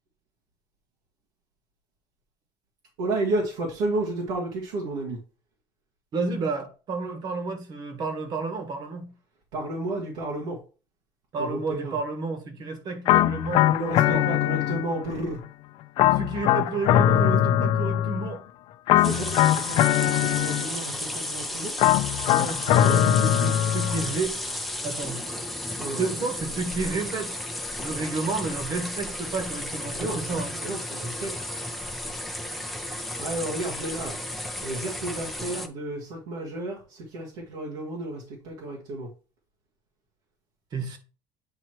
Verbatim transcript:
Oh là, Elliot, il faut absolument que je te parle de quelque chose, mon ami. Vas-y, bah, parle, parle-moi de ce. Parle, parlement, parlement. Parle-moi du Parlement Parle-moi du européen. Parlement, ceux qui respectent le règlement. Ne le respecte pas correctement, on peut. Ceux qui respectent le règlement ne le respectent pas correctement. Attends. Ce sens, c'est ceux qui répètent le règlement ne le respectent pas correctement. C'est ça, hein. Alors, regarde, c'est là. Les cercles d'affaires de cinq majeurs, ceux qui respectent le règlement ne le respectent pas correctement. C'est